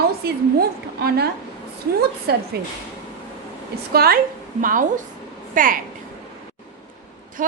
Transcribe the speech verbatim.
mouse is moved on a smooth surface. It's called mouse pad.